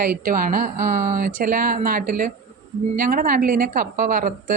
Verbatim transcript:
ഐറ്റമാണ്. ചില നാട്ടിൽ, ഞങ്ങളുടെ നാട്ടിൽ ഇതിനെ കപ്പ വറുത്ത്